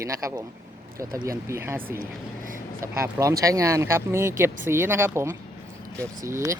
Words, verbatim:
นะครับผมจดทะเบียนปีห้าสี่สภาพพร้อมใช้งานครับมีเก็บสีนะครับผมเก็บสี